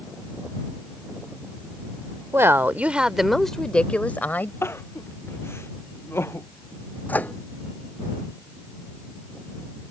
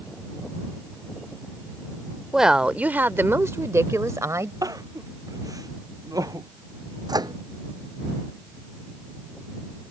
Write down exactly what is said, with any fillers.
Well, you have the most ridiculous idea. No.